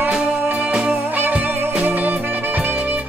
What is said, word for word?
(no speech)